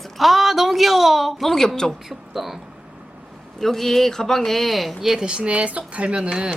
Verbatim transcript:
아 너무 귀여워. 너무 귀엽죠? 음, 귀엽다. 여기 가방에 얘 대신에 쏙 달면은